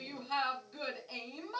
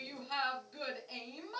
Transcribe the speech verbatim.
You have good aim?